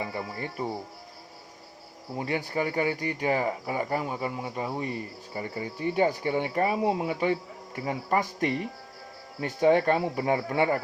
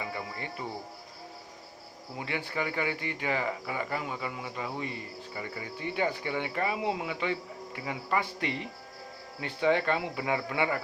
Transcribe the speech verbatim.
kamu itu. Kemudian sekali-kali tidak, kalau kamu akan mengetahui, sekali-kali tidak, sekiranya kamu mengetahui dengan pasti, niscaya kamu benar-benar akan